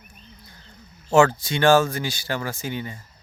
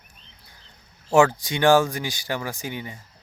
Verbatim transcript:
Original জিনিসটা আমরা চিনি না।